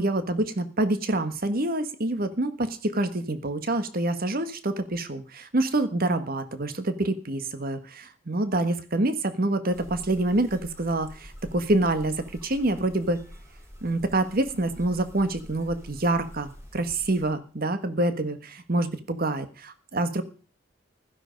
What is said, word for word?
Я вот обычно по вечерам садилась, и вот, ну, почти каждый день получалось, что я сажусь, что-то пишу. Ну, что-то дорабатываю, что-то переписываю. Ну да, несколько месяцев, ну вот это последний момент, как ты сказала, такое финальное заключение, вроде бы м, такая ответственность, ну, закончить, ну, вот ярко, красиво, да, как бы это, может быть, пугает. А с друг-